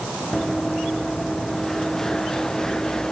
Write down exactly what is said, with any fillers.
(no speech)